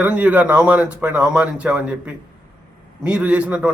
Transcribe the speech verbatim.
చిరంజీవి గారిని అవమానించపోయిన అవమానించామని చెప్పి మీరు చేసినటువంటి